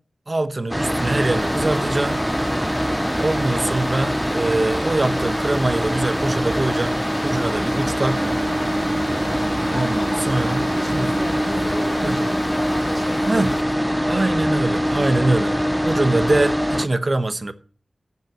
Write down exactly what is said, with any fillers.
altını üstüne her yerini kızartacağım. Ondan sonra e, o yaptığım kremayı da güzel poşete koyacağım. Ucuna da bir uç tak. Ondan sonra Heh, aynen öyle. Aynen öyle. Ucunda de içine kremasını